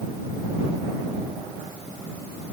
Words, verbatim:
(no speech)